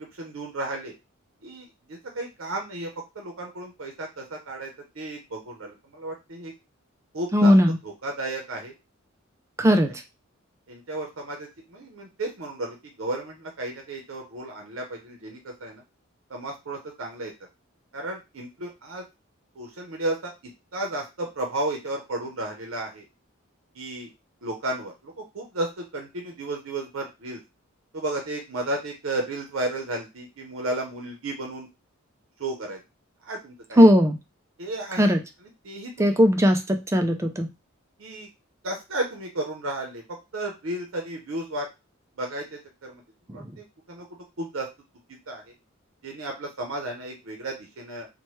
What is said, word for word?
Subscription देऊन राहिले, की ज्याचं काही काम नाहीये, फक्त लोकांकडून पैसा कसा काढायचा ते एक बघून राहिले. तर मला वाटते हे खूप हो ना. जास्त धोकादायक आहे. खरंच. आणि यांच्यावर समाजाची म्हणजे मी तेच म्हणून राहिलो, की गव्हर्नमेंटला काही ना काही याच्यावर रूल आणल्या पाहिजे, जेणे कसं आहे ना, समाज थोडंसं चांगलं येतात. कारण इन्फ्लु आज सोशल मीडियाचा इतका जास्त प्रभाव याच्यावर पडून राहिलेला आहे, की लोकांवर लोक खूप जास्त कंटिन्यू दिवस दिवसभर रील्स. तो बघा, ते एक मधात एक रील्स व्हायरल झाली की मुलाला मुलगी बनवून शो करायचं. काय तुमचं काय, हो. हे आहे खरंच. आणि तेही ते तुम्ही, खूप जास्तच चालत होतं. की कसं काय तुम्ही करून राहिले फक्त रील्स आणि व्ह्यूज वाट बघायच्या चक्करमध्ये. मला वाटते कुठं ना कुठं खूप जास्त चुकीचं आहे, ज्याने आपला समाज आहे ना एक वेगळ्या दिशेनं